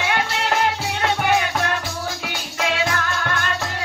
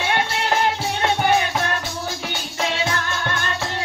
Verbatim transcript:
(no speech)